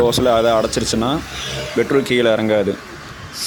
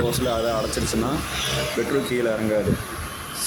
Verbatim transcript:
Ozil அதை அடைச்சிருச்சுன்னா petrol கீழே இறங்காது.